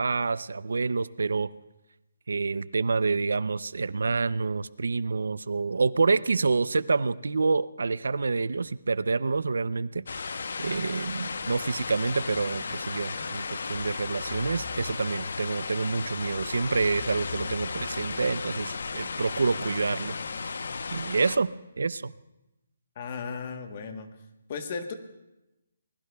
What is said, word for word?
papás, abuelos, pero el tema de, digamos, hermanos, primos, o, o por X o Z motivo, alejarme de ellos y perderlos realmente, eh, no físicamente, pero qué sé yo, en cuestión de relaciones, eso también tengo, tengo mucho miedo, siempre es algo que lo tengo presente, entonces eh, procuro cuidarlo. Y eso, eso. Ah, bueno. Pues el, tu-